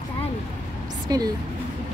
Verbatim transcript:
تعالي بسم الله.